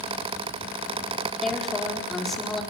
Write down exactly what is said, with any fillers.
Therefore, on smaller